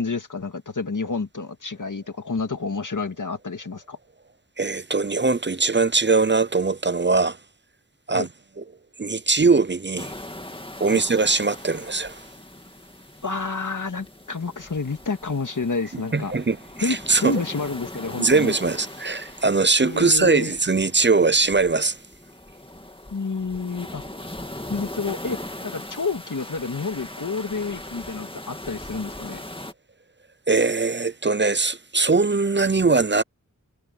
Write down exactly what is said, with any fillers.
じですか？なんか例えば日本との違いとか、こんなとこ面白いみたいなのあったりしますか？えっと、日本と一番違うなと思ったのは、あ、はい。日曜日にお店が閉まってるんですよ。わあ、なんか僕それ見たかもしれないです。なんか、え、そう、全部閉まるんですかね、本当に。全部閉まります。あの、え祝祭ー、日日曜は閉まります。うーん、あ、祝日も、え、なんか長期の、なんか日本でゴールデンウィークみたいなのってあったりするんですかね？えーっとね、そそんなにはない